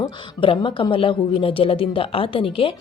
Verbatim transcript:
ಬ್ರಹ್ಮಕಮಲ ಹೂವಿನ ಜಲದಿಂದ ಆತನಿಗೆ